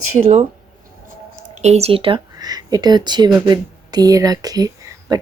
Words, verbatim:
ছিল এই যেটা, এটা হচ্ছে এভাবে দিয়ে রাখে, বাট